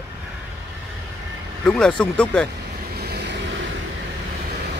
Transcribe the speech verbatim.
Đúng là sung túc đây.